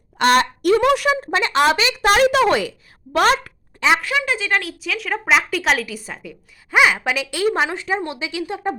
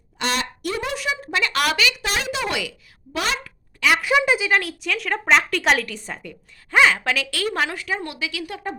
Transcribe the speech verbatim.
Emotion মানে আবেগ তাড়িত হয়ে, বাট অ্যাকশনটা যেটা নিচ্ছেন সেটা প্র্যাকটিক্যালিটির সাথে। হ্যাঁ, মানে এই মানুষটার মধ্যে কিন্তু একটা